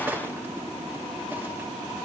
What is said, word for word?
(no speech)